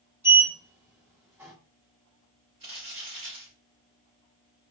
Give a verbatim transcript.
(no speech)